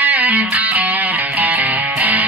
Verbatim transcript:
(no speech)